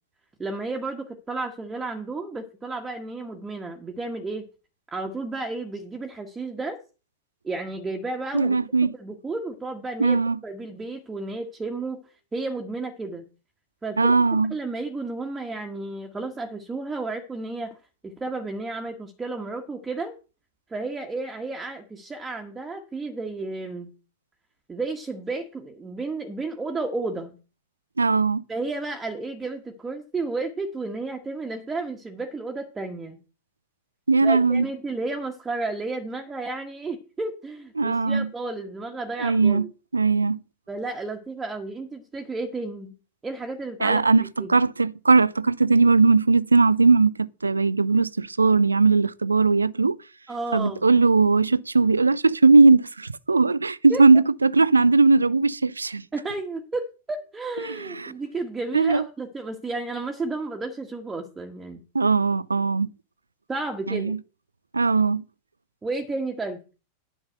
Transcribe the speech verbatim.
لما هي برضو كانت طالعه شغاله عندهم، بس طالعه بقى ان هي مدمنه. بتعمل ايه؟ على طول بقى ايه، بتجيب الحشيش ده، يعني جايباه بقى يا وبتحطه في لهوي. البخور، وتقعد بقى ان هي اه. تكسر بيه البيت وان هي تشمه. هي مدمنه كده. ففي الاخر اه. بقى لما يجوا ان هم يعني خلاص قفشوها وعرفوا ان هي السبب ان هي عملت مشكله لمراته وكده، فهي ايه، هي قاعدة في الشقه عندها في زي زي شباك بين بين اوضه واوضه. اه. فهي بقى قال ايه، جابت الكرسي ووقفت وان هي هترمي نفسها من شباك الاوضه التانيه. يا لهوي. فكانت اللي هي مسخره، اللي هي دماغها يعني مش اه. فيها خالص، دماغها ضايعه ايوه. خالص. ايوه. فلا، لطيفه قوي. انت بتفتكري ايه تاني؟ ايه الحاجات اللي بتعلق انا معاكي؟ افتكرت بكر- افتكرت تاني برضو من فول الصين العظيم، لما كانت بيجيبوا له الصرصور يعمل الاختبار وياكله. اه. فبتقول له شوتشو، بيقول لها شوتشو مين ده؟ صرصور. انتوا عندكم بتاكلوا، احنا عندنا بنضربوه بالشبشب. ايوه، دي كانت جميله قوي، لطيفه. بس يعني انا المشهد ده ما بقدرش اشوفه اصلا يعني، اه. اه. صعب كده. ايوه. اه. وايه تاني طيب؟